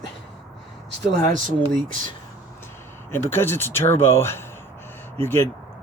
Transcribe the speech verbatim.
still has some leaks. And because it's a turbo, you get